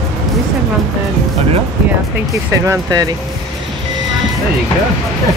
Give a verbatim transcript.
You said one thirty. I did? Yeah, I think you said one thirty. There you go.